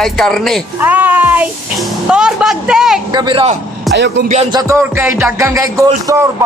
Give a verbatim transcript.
Ay, karne. Ay, Tor, bagtek! Kamera, ayaw kumbiyan sa Tor, kay dagang kay gold, Tor.